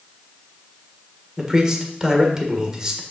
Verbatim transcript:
The priest directed me to st-